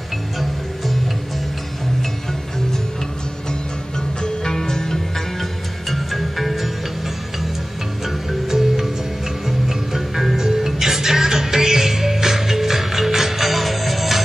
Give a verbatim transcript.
(no speech)